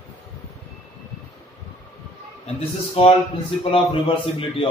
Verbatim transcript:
And this is called principle of reversibility of